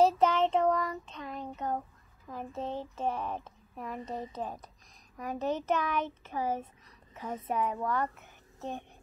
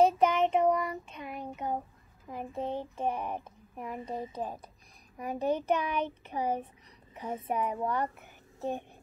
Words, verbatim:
They died a long time ago, and they dead, and they dead, and they died cause, cause I walked